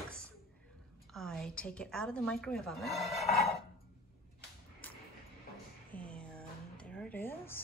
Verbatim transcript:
I take it out of the microwave oven. And there it is.